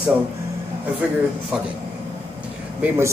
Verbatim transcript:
So I figured, fuck it. Made my